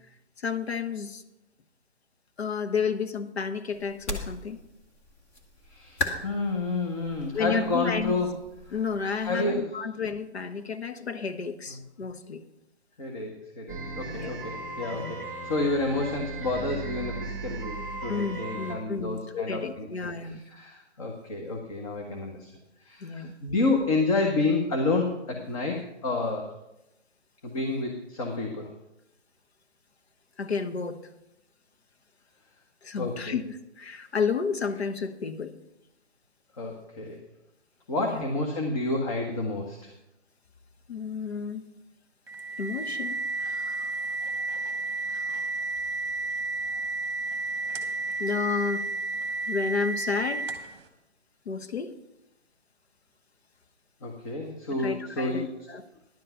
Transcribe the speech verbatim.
Sometimes uh, there will be some panic attacks or something. Hmm. When Have you you're too gone anxious. through? No, no, I Have haven't you gone through any panic attacks, but headaches mostly. headaches? Headaches. Okay. Yeah. Okay. Yeah. Okay. So your emotions bothers you in a physical way through Mm, headache mm, and mm. those Through kind of headaches. things. Yeah, yeah. Okay. Okay. Now I can understand. Yeah. Do you enjoy being alone at night or being with some people? Again, both. Okay. Sometimes alone, sometimes with people. Okay. What Yeah. emotion do you hide the most? Mm, emotion. No, when I'm sad, mostly, Okay. I try So to so hide it. you,